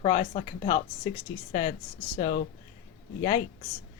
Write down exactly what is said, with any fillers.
price like about sixty cents, so yikes.